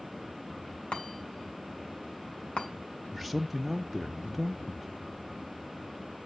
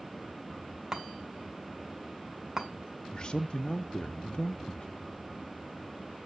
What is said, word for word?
There's something out there, look out.